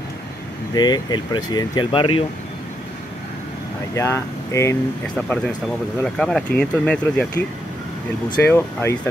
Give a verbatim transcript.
del presidente al barrio, allá en esta parte donde estamos poniendo la cámara, quinientos metros de aquí, del buceo, ahí está.